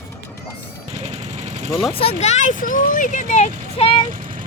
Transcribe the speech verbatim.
বলো। So guys ওই যে দেখছেন